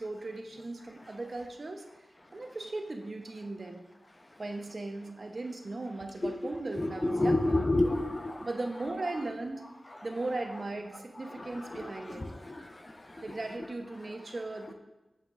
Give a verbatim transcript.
explore traditions from other cultures, and appreciate the beauty in them. For instance, I didn't know much about Pongal when I was younger, but the more I learned, the more I admired the significance behind it. The gratitude to nature,